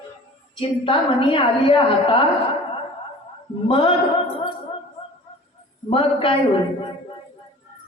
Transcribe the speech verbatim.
चिंतामणी आली हातात, मग मग काय होईल?